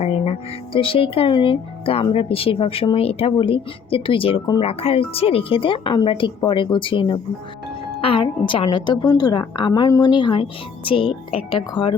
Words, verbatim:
পারে না। তো সেই কারণে তো আমরা বেশিরভাগ সময় এটা বলি যে তুই যেরকম রাখার ইচ্ছে রেখে দে, আমরা ঠিক পরে গুছিয়ে নেব। আর জানো তো বন্ধুরা, আমার মনে হয় যে একটা ঘর